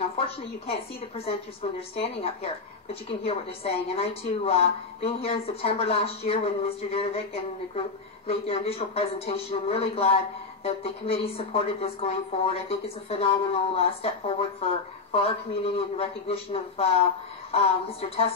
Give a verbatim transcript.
Unfortunately, you can't see the presenters when they're standing up here, but you can hear what they're saying. And I too, uh, being here in September last year when Mister Dinovic and the group made their initial presentation, I'm really glad that the committee supported this going forward. I think it's a phenomenal uh, step forward for, for our community in recognition of uh, uh, Mister Tess.